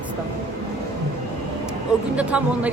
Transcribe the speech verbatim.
O gün de tam onları